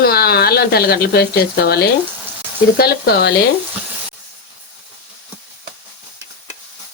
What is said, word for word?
అల్లం తెల్లగడ్డలు పేస్ట్ వేసుకోవాలి. ఇది కలుపుకోవాలి.